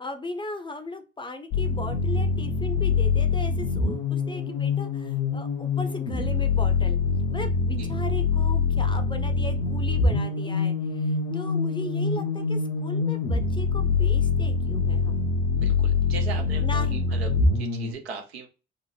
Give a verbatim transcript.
अभी ना हम लोग पानी की बॉटल या टिफ़िन भी देते हैं तो ऐसे सोचते हैं कि बेटा अ, ऊपर से गले में बॉटल मतलब जी। बेचारे को क्या बना दिया है, कूली बना दिया है। तो मुझे यही लगता है कि स्कूल में बच्चे को बेचते क्यों हैं हम? बिल्कुल, जैसे आपने ना बोली मतलब ये चीज़ें काफ़ी